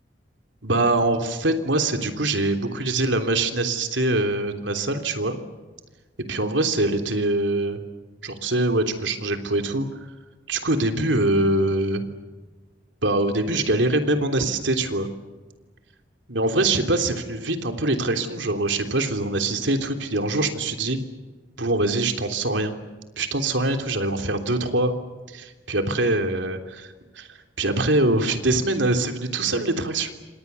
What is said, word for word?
Bah, en fait, moi, c'est du coup, j'ai beaucoup utilisé la machine assistée euh, de ma salle, tu vois. Et puis en vrai, c'est, elle était. euh, genre, tu sais, ouais, tu peux changer le poids et tout. Du coup, au début, euh, bah, au début, je galérais même en assisté, tu vois. Mais en vrai, je sais pas, c'est venu vite un peu les tractions. Genre, je sais pas, je faisais en assisté et tout. Et puis un jour, je me suis dit, bon, vas-y, je tente sans rien. Puis je tente sans rien et tout, j'arrive à en faire deux, trois. Puis après, euh, puis après, au fil des semaines, euh, c'est venu tout seul les tractions.